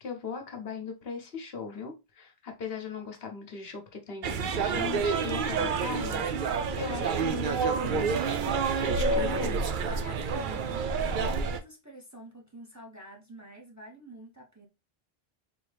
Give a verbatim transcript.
que eu vou acabar indo pra esse show, viu? Apesar de eu não gostar muito de show, porque tem... Os preços são um pouquinho salgados, mas vale muito a pena.